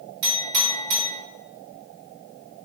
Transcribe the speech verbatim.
(no speech)